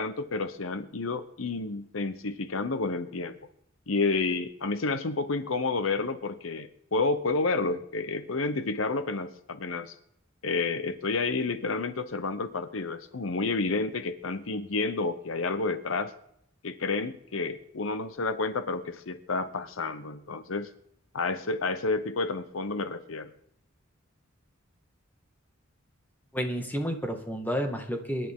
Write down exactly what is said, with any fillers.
tanto, pero se han ido intensificando con el tiempo. Y, y a mí se me hace un poco incómodo verlo porque puedo, puedo verlo, eh, puedo identificarlo apenas, apenas eh, estoy ahí literalmente observando el partido. Es como muy evidente que están fingiendo o que hay algo detrás que creen que uno no se da cuenta, pero que sí está pasando. Entonces, a ese, a ese tipo de trasfondo me refiero. Buenísimo y profundo además lo que,